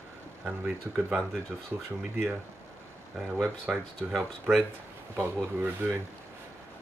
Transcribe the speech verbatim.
and we took advantage of social media uh, websites to help spread about what we were doing.